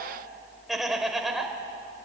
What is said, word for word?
(no speech)